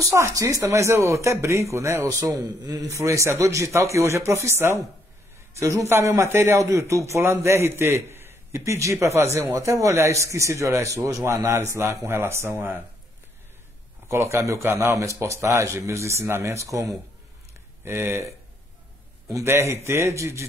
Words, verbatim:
Eu sou artista, mas eu até brinco, né? Eu sou um, um influenciador digital que hoje é profissão. Se eu juntar meu material do YouTube, for lá no D R T e pedir para fazer um... Até vou olhar, esqueci de olhar isso hoje, uma análise lá com relação a, a colocar meu canal, minhas postagens, meus ensinamentos como é, um D R T de, de